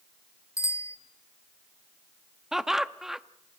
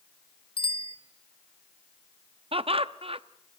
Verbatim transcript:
(no speech)